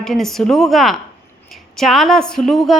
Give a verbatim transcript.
వాటిని సులువుగా చాలా సులువుగా